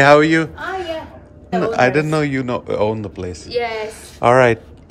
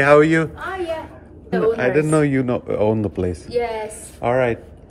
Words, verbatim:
How are you? Ah, yeah. I didn't know you know own the place. Yes. All right.